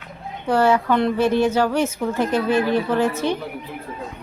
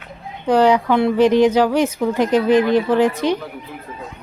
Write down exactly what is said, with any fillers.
তো এখন বেরিয়ে যাব, স্কুল থেকে বেরিয়ে পড়েছি।